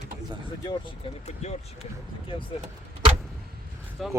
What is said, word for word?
Да. Задерчика, не подерчика, таке все.